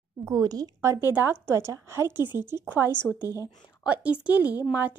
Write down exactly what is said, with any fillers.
गोरी और बेदाग त्वचा हर किसी की ख्वाहिश होती है और इसके लिए मार्केट